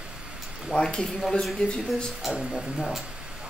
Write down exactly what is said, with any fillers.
Why kicking a lizard gives you this, I will never know.